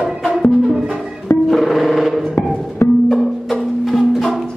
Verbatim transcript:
(no speech)